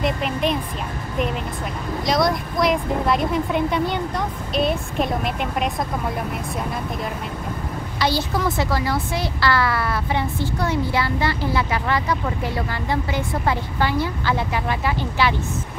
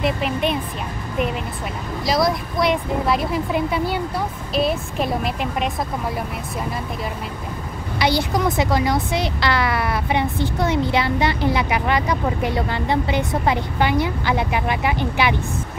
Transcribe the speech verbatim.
dependencia de Venezuela. Luego, después de varios enfrentamientos, es que lo meten preso, como lo menciono anteriormente. Ahí es como se conoce a Francisco de Miranda en La Carraca, porque lo mandan preso para España, a La Carraca en Cádiz.